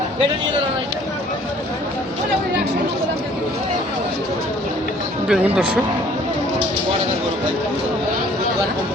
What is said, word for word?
দেখুন দর্শক